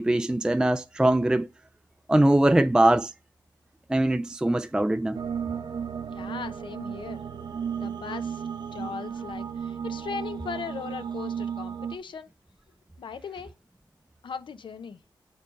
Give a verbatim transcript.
patience and a strong grip on overhead bars. I mean, it's so much crowded now. Yeah, same here. The bus jolts like it's training for a roller coaster competition. By the way, of the journey.